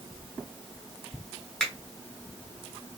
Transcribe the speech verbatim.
(no speech)